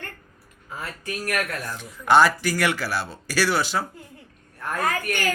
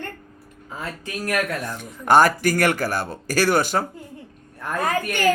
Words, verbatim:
ആറ്റിങ്ങൽ കലാപം ആറ്റിങ്ങൽ കലാപം ഏത് വർഷം? ആയിരത്തി